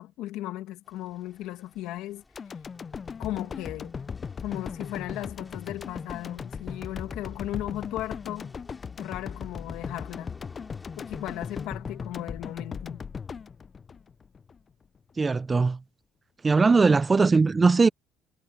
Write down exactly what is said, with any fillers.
últimamente es como mi filosofía es como quede, como si fueran las fotos del pasado. Si uno quedó con un ojo tuerto, es raro como dejarla, porque igual hace parte como del momento. Cierto. Y hablando de las fotos, siempre- no sé